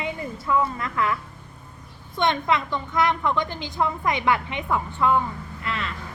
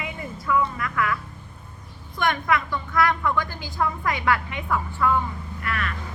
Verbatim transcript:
ให้หนึ่งช่องนะคะส่วนฝั่งตรงข้ามเขาก็จะมีช่องใส่บัตรให้สองช่องอ่า